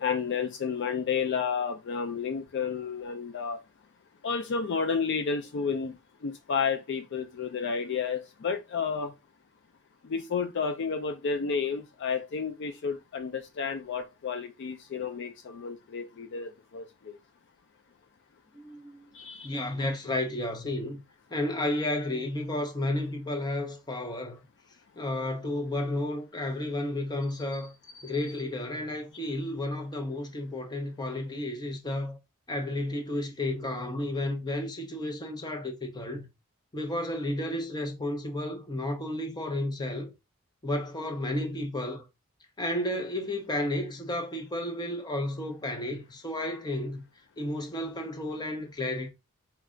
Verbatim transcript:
and Nelson Mandela, Abraham Lincoln, and uh, also modern leaders who in, inspire people through their ideas. But uh, before talking about their names, I think we should understand what qualities you know make someone's great leader at the first place. Yeah, that's right, Yasin. And I agree because many people have power uh, to, but not everyone becomes a great leader. And I feel one of the most important qualities is the ability to stay calm even when situations are difficult, because a leader is responsible not only for himself but for many people. And uh, if he panics, the people will also panic. So I think emotional control and clarity